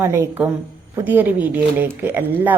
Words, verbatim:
അലൈക്കും പുതിയൊരു വീഡിയോയിലേക്ക് എല്ലാ